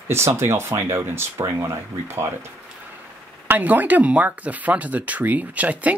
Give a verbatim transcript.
It's something I'll find out in spring when I repot it. I'm going to mark the front of the tree, which I think